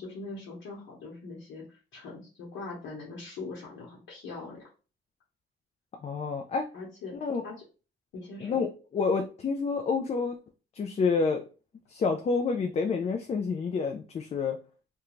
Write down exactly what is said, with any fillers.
就是那个时候正好就是那些橙子就挂在那个树上，就很漂亮。哦，哎，而且那它就你先那说。我我听说欧洲就是小偷会比北美这边盛行一点，就是